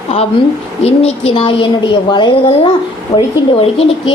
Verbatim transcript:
இன்னைக்கு நான் என்னுடைய வளையல்கள்லாம் வழிக்கிண்டு வழிக்கிண்டு